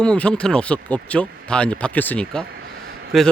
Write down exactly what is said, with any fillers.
지금은 형태는 없었, 없죠. 다 이제 바뀌었으니까. 그래서